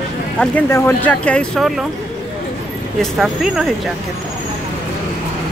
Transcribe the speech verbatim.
Alguien dejó el jacket ahí solo y está fino ese jacket.